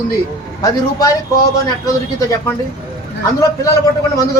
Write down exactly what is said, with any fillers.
పది రూపాయలు కోబని ఎట్లా దొరికిందో చెప్పండి. అందులో పిల్లలు పట్టుకుని మందు